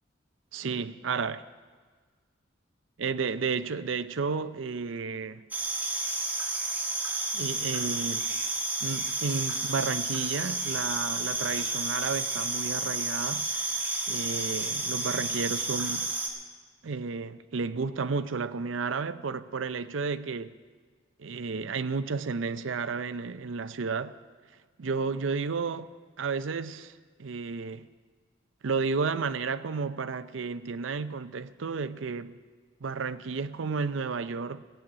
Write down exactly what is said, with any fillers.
Sí, árabe. Eh, de, de hecho, de hecho eh, eh, eh, mm, en Barranquilla la, la tradición árabe está muy arraigada. Eh, los barranquilleros son, eh, les gusta mucho la comida árabe por, por el hecho de que eh, hay mucha ascendencia árabe en, en la ciudad. Yo, yo digo, a veces eh, lo digo de manera como para que entiendan el contexto de que Barranquilla es como el Nueva York